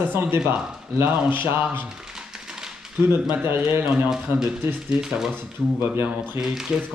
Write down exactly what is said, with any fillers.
Ça sent le débat. Là, on charge tout notre matériel. On est en train de tester, savoir si tout va bien rentrer. Qu'est-ce